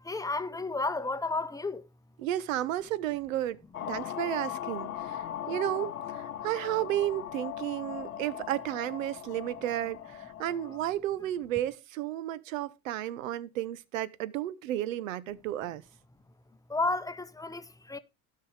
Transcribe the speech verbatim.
Hey, I'm doing well. What about you? Yes, I'm also doing good. Thanks for asking. You know, I have been thinking if a time is limited and why do we waste so much of time on things that uh, don't really matter to us? Well, it is really strange.